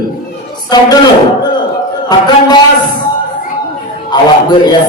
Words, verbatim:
Stop dulu. Akan bos. Awak berhias